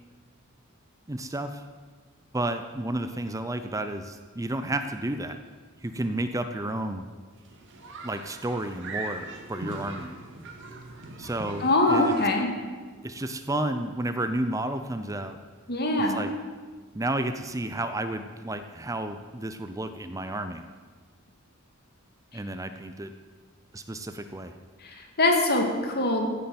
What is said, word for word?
and stuff. But one of the things I like about it is you don't have to do that. You can make up your own like story and lore for your army. So oh, it, okay. it's just fun whenever a new model comes out. Yeah. It's like now I get to see how I would like how this would look in my army. And then I paint it a specific way. That's so cool.